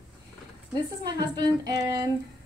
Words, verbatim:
This is my husband, and